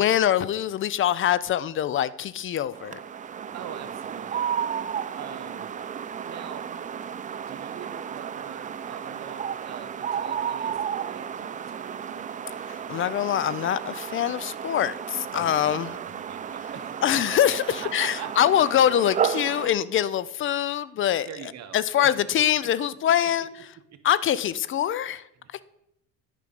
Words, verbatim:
Win or lose, at least y'all had something to like kiki over. Oh, absolutely. Um, now, do you ever I'm not gonna lie, I'm not a fan of sports. Um, I will go to the queue and get a little food, but as far as the teams and who's playing, I can't keep score.